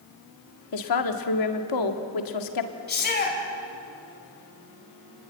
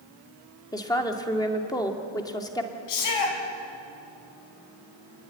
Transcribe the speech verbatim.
His father threw him a pole, which was kept. Shit!